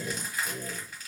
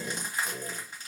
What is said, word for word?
(no speech)